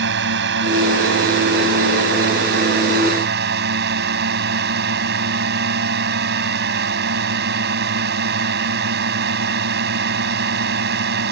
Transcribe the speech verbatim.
(no speech)